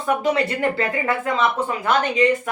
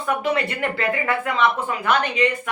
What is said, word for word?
शब्दों में जितने बेहतरीन ढंग से हम आपको समझा देंगे